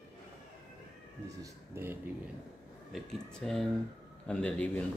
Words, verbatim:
This is the living, the kitchen and the living room.